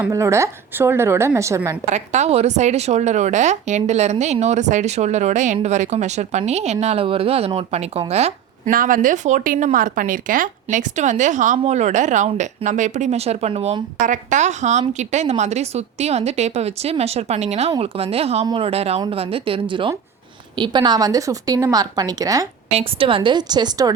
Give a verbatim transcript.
நம்மளோட ஷோல்டரோட மெஷர்மெண்ட். கரெக்டாக ஒரு சைடு ஷோல்டரோட எண்டுலேருந்து இன்னொரு சைடு ஷோல்டரோட எண்டு வரைக்கும் மெஷர் பண்ணி என்ன அளவு வருதோ அதை நோட் பண்ணிக்கோங்க. நான் வந்து ஃபோர்டீன்னு மார்க் பண்ணியிருக்கேன். நெக்ஸ்ட்டு வந்து ஹாமோலோட ரவுண்டு நம்ம எப்படி மெஷர் பண்ணுவோம், கரெக்டாக ஹாம் கிட்ட இந்த மாதிரி சுற்றி வந்து டேப்பை வச்சு மெஷர் பண்ணிங்கன்னா உங்களுக்கு வந்து ஹாமோலோட ரவுண்டு வந்து தெரிஞ்சிடும். இப்போ நான் வந்து ஃபிஃப்டீன்னு மார்க் பண்ணிக்கிறேன். நெக்ஸ்ட்டு வந்து செஸ்ட்டோட